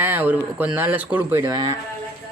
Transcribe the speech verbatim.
ஒரு கொஞ்ச நாளில் ஸ்கூலுக்கு போயிடுவேன்.